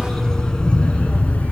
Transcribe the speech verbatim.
(no speech)